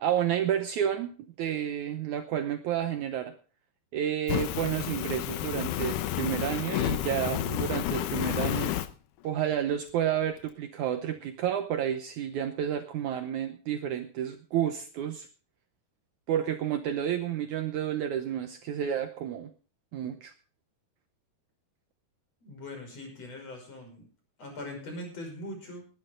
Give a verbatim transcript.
a una inversión de la cual me pueda generar eh, buenos ingresos durante el primer año y ya durante el primer año ojalá los pueda haber duplicado o triplicado para ahí sí ya empezar como a darme diferentes gustos, porque como te lo digo, un millón de dólares no es que sea como mucho. Bueno, sí, tienes razón. Aparentemente es mucho,